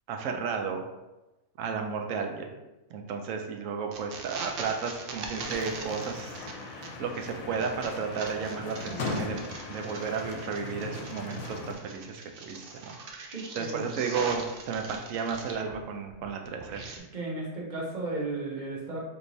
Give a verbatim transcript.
aferrado al amor de alguien. Entonces, y luego pues tratas de cosas, lo que se pueda para tratar de llamar la atención y de, de volver a revivir esos momentos tan felices que tuviste, ¿no? Entonces, por eso te digo, se me partía más el alma con, con la tres. ¿eh? Que en este caso el, el estar